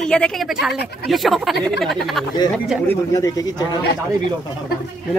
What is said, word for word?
ये देखेंगे पहचान ले, ये शॉप वाले पूरी दुनिया देखेगी।